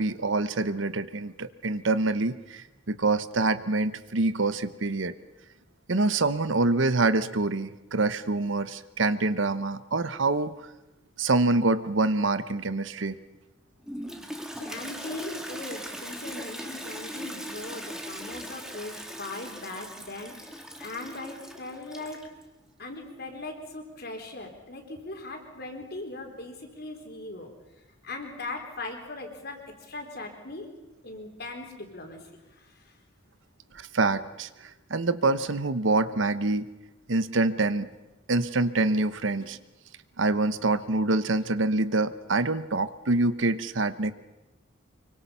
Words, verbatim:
we all celebrated int- internally because that meant free gossip period. You know, someone always had a story, crush rumors, canteen drama, or how someone got one mark in chemistry. Actually, true. Fancy writing canteens were the finest of its kind back then, and I felt like, and it felt like so treasure. Like if you had twenty, you're basically a C E O. And that fight for extra extra chutney, intense diplomacy. Facts. And the person who bought Maggie instant ten instant ten new friends. I once thought noodles and suddenly the I don't talk to you kids had nick.